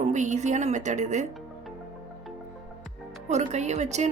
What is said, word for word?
ரொம்ப ஈஸியான மெத்தட் இது. ஒரு கையை வச்சு